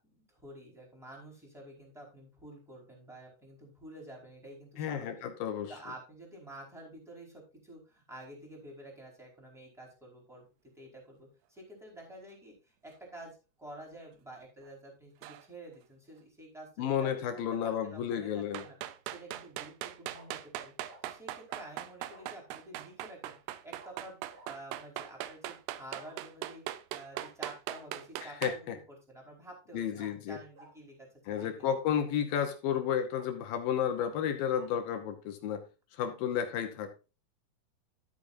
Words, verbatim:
ধরি যে মানুষ হিসাবে কিন্তু আপনি ভুল করবেন বা আপনি কিন্তু ভুলে যাবেন এটাই কিন্তু হ্যাঁ, হ্যাঁ, তা স্বাভাবিক। তো তো অবশ্যই। আপনি যদি মাথার ভিতরেই সবকিছু আগে থেকে ভেবে রাখেন আচ্ছা এখন আমি এই কাজ করব, পরবর্তীতে এইটা করব। সেক্ষেত্রে দেখা যায় কি একটা কাজ করা যায় বা একটা কাজ আপনি কিন্তু ছেড়ে দিচ্ছেন। সে সেই কাজটা যদি মনে আপনি থাকলো করতে না বা পারতেন না, ভুলে মনে গেলেন। থাকতেছে না, সেটা কিন্তু গুরুত্বপূর্ণ হতে পারে। তো সেই ক্ষেত্রে আমি মনে করি যে আপনি যদি লিখে রাখেন, এক দফা আ আপনার যে আপনার যে ভাবার জন্য যেই আ যে চাপটা হবে সেই চাপটা কিন্তু পড়ছে না। আপনার ভাবতে জি, হচ্ছে না। জি, আপনি জি। জানেন যে কি লেখা আছে আচ্ছা হ্যাঁ, যে লিখে দিলাম। কখন কি কাজ করব একটা যে ভাবনার ব্যাপার এটার আর দরকার পড়তেছে না। সব তো লেখাই থাক